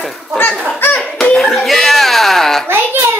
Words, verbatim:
Yeah!